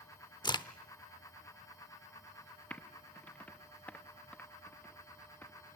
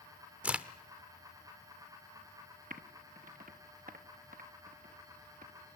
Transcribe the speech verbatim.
(no speech)